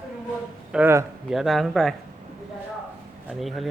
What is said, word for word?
เออเดี๋ยวตามขึ้นไปอันนี้เขาเรียก